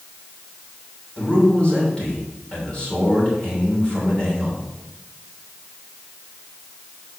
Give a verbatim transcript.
The room was empty, and the sword hanging from a nail.